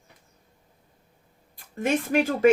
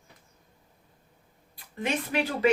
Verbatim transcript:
this middle bit